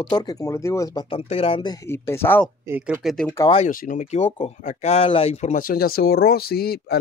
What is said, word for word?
motor que, como les digo, es bastante grande y pesado. Eh, creo que es de un caballo, si no me equivoco. Acá la información ya se borró. Sí,